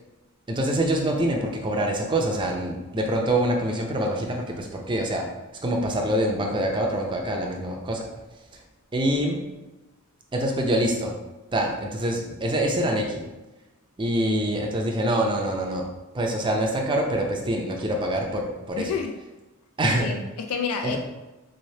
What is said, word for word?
Entonces ellos no tienen por qué cobrar esa cosa, o sea, de pronto una comisión pero más bajita porque pues ¿por qué? O sea, es como pasarlo de un banco de acá a otro banco de acá, la misma cosa. Y entonces pues yo listo, tal, entonces ese, ese era Nequi. Y entonces dije, no, no, no, no, no, pues o sea, no es tan caro, pero pues sí, no quiero pagar por, por eso. Sí. Es que mira, eh,